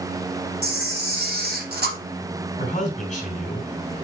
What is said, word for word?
Her husband, she knew,